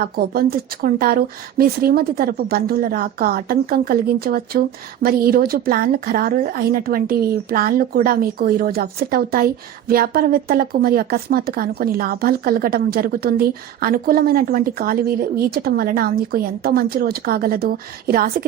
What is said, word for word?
కోపం తెచ్చుకుంటారు. మీ శ్రీమతి తరపు బంధువుల రాక ఆటంకం కలిగించవచ్చు. మరి ఈరోజు ప్లాన్లు ఖరారు అయినటువంటి ప్లాన్లు కూడా మీకు ఈరోజు అప్సెట్ అవుతాయి. వ్యాపారవేత్తలకు మరి అకస్మాత్తుగా అనుకుని లాభాలు కలగడం జరుగుతుంది. అనుకూలమైనటువంటి గాలి వీచటం వలన మీకు ఎంతో మంచి రోజు కాగలదు. ఈ రాశికి